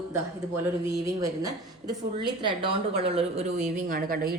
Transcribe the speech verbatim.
ഇതാ ഇതുപോലെ ഒരു വീവിങ് വരുന്ന ഇത് ഫുള്ളി ത്രെഡ് കൊണ്ട് കൊണ്ടുള്ള ഒരു വീവിങ് ആണ് കണ്ടോ. ഈ